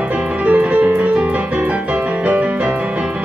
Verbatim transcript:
(no speech)